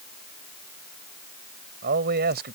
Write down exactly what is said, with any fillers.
All we ask